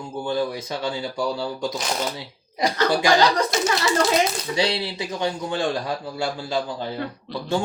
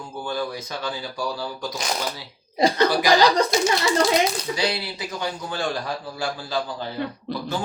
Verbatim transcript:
Kung gumalaw isa, kanina pa ako nababatok ko kan eh. Pagka gusto nang anuhin. Hindi, hinihintay ko kayong gumalaw lahat. Maglaban-laban kayo. Pag